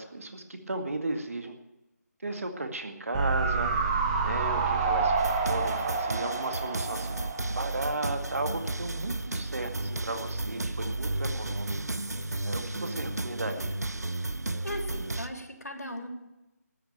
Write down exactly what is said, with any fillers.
pessoas que também desejam ter seu cantinho em casa, né? O que elas podem fazer, alguma solução assim, barata, algo que deu muito certo assim, para você, que foi muito econômico. É, o que você recomendaria? É assim, eu acho que cada um